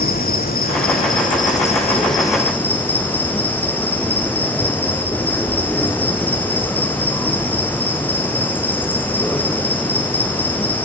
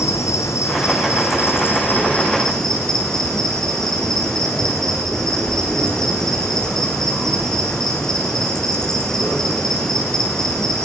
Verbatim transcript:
(no speech)